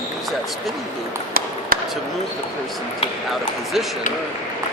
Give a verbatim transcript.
use that spinning loop to move the person to, out of position